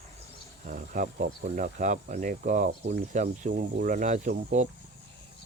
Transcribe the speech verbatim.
ครับขอบคุณนะครับอันนี้ก็คุณซัมซุงบูรณะสมภพ